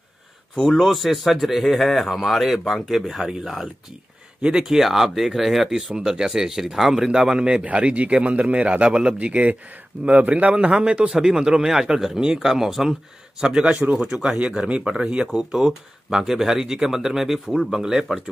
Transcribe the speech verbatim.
फूलों से सज रहे हैं हमारे बांके बिहारी लाल जी। ये देखिए, आप देख रहे हैं अति सुंदर, जैसे श्रीधाम वृंदावन में बिहारी जी के मंदिर में, राधा वल्लभ जी के वृंदावन धाम में, तो सभी मंदिरों में आजकल गर्मी का मौसम सब जगह शुरू हो चुका है, ये गर्मी पड़ रही है खूब, तो बांके बिहारी जी के मंदिर में भी फूल बंगले पड़ चुके